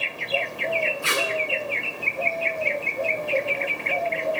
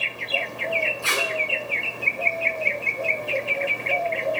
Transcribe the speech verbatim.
(no speech)